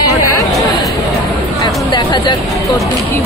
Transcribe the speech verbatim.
এখন দেখা যাক কত কি